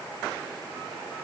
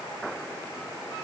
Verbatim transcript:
(no speech)